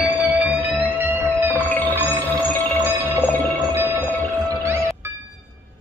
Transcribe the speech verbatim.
(no speech)